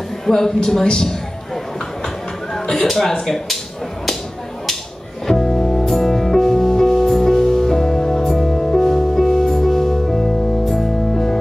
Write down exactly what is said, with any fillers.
Welcome to my show. Right, let's go.